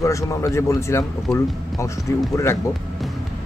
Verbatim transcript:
করার সময় আমরা যে বলেছিলাম হলুদ অংশটি উপরে রাখবো,